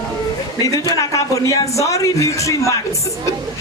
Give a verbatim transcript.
Nithitwe na kambuni ya Zori Nutrimax